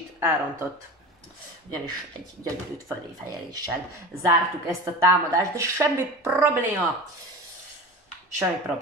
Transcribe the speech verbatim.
elrontott, ugyanis egy gyönyörű fölé fejeléssel zártuk ezt a támadást, de semmi probléma. Semmi probléma.